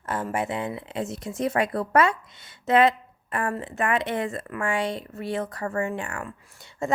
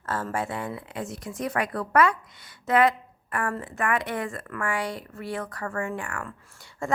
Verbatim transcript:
um, by then. As you can see, if I go back, that um, that is my real cover now. But